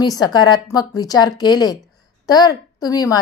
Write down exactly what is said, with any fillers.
तुम्ही सकारात्मक विचार केलेत तर तुम्ही